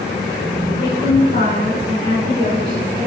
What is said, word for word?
It inspires an ideology